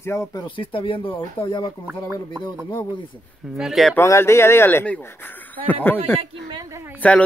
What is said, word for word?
Pero sí está viendo, ahorita ya va a comenzar a ver los videos de nuevo, dice. Que ponga al día, dígale. Saludos a Jackie Méndez ahí.